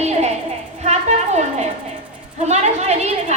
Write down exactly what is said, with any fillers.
है, खाता कौन है? हमारा शरीर